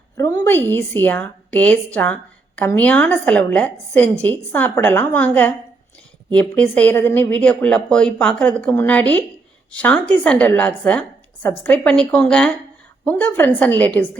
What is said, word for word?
ரொம்ப ஈஸியாக டேஸ்ட்டாக கம்மியான செலவில் செஞ்சு சாப்பிடலாம் வாங்க. எப்படி செய்கிறதுன்னு வீடியோக்குள்ளே போய் பார்க்குறதுக்கு முன்னாடி சாந்தி சண்டே விலாக்ஸை சப்ஸ்கிரைப் பண்ணிக்கோங்க. உங்கள் ஃப்ரெண்ட்ஸ் அண்ட் ரிலேட்டிவ்ஸ்க்கு